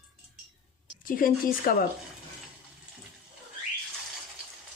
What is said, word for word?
Chicken cheese kebab.